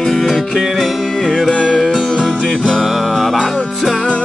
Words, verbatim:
querido de dar